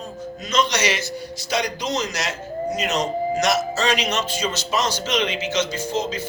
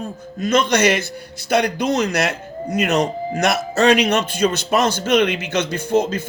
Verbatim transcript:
knuckleheads started doing that, you know, not earning up to your responsibility, because before before